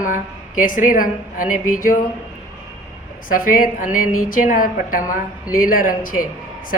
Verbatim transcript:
માં કેસરી રંગ અને બીજો સફેદ અને નીચેના પટ્ટામાં લીલા રંગ છે.